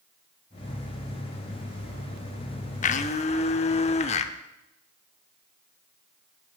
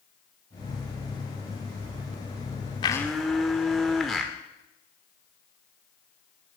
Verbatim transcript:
(no speech)